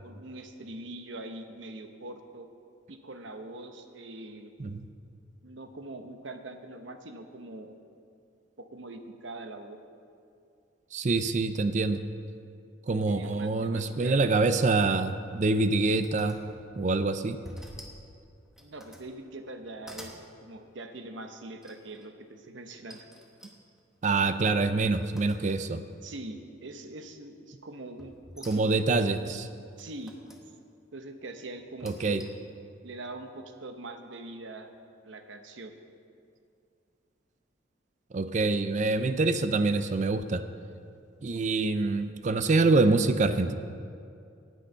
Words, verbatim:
con un estribillo ahí medio corto y con la voz eh, mm. no como un cantante normal, sino como un poco modificada la voz. Sí, sí, te entiendo. Como me viene a la cabeza David Guetta o algo así. No, pues David Guetta ya es como, ya tiene más letra que lo que te estoy mencionando. Ah, claro, es menos, menos que eso. Sí, es, es, es como un poco... Como detalles. Sí, entonces que hacía como... Ok. Que le daba un poquito más de vida a la canción. Ok, me, me interesa también eso, me gusta. ¿Y conoces algo de música argentina?